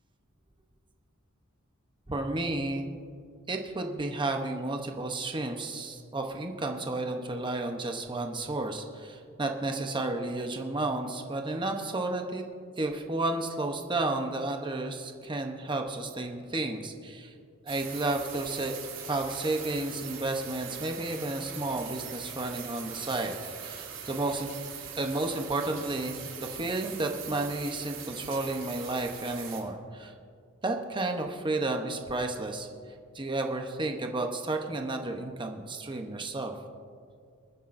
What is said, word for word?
For me, it would be having multiple streams of income so I don't rely on just one source. Not necessarily huge amounts, but enough so that it, if one slows down, the others can help sustain things. I'd love to sa- have savings, investments, maybe even a small business running on the side. The most, and most importantly, the feeling that money isn't controlling my life anymore. That kind of freedom is priceless. Do you ever think about starting another income stream yourself?